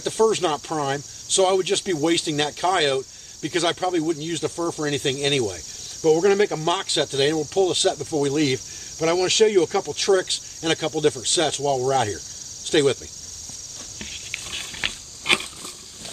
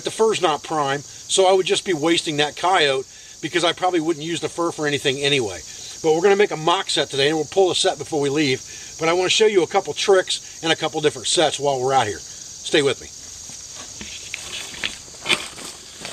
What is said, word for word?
The fur's not prime, so I would just be wasting that coyote because I probably wouldn't use the fur for anything anyway. But we're going to make a mock set today, and we'll pull the set before we leave. But I want to show you a couple tricks and a couple different sets while we're out here. Stay with me.